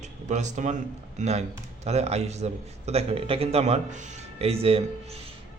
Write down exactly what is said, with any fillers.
এবার হচ্ছে তোমার নাইন, তাহলে আই এসে যাবে। তো দেখো এটা কিন্তু আমার এই যে